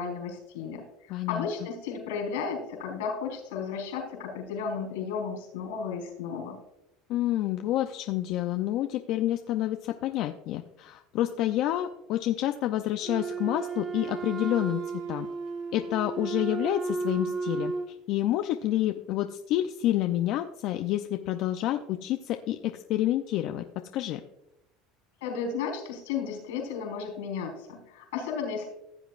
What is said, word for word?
стиля. Понятно. Обычно стиль проявляется, когда хочется возвращаться к определенным приемам снова и снова. М, вот в чем дело. Ну, теперь мне становится понятнее. Просто я очень часто возвращаюсь к маслу и определенным цветам. Это уже является своим стилем? И может ли вот стиль сильно меняться, если продолжать учиться и экспериментировать? Подскажи. Следует знать, что стиль действительно может меняться, особенно если